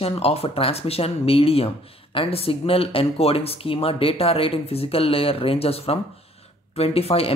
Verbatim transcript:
of a transmission medium and signal encoding schema, data rate in physical layer ranges from twenty-five